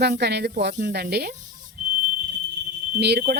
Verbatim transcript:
Bunk అనేది పోతుందండి. మీరు కూడా